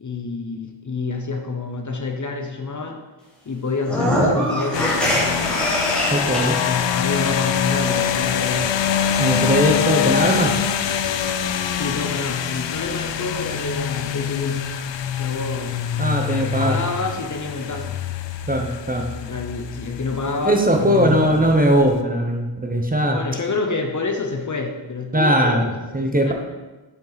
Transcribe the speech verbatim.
y, y hacías como batalla de clanes se llamaban, y podías hacer cosas. ¿Me podés hacer con armas? Sí, no, no, el problema de todo era el turismo. Ah, tenés que pagar. Pagabas y tenías un tazo. Claro, claro. Si es que no pagabas. Esos juegos no, no me gustan a mí, porque ya. Bueno, yo creo que por eso se fue. Pero claro, el que.